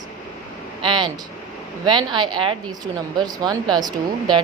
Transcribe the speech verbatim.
and when I add these two numbers one plus two, that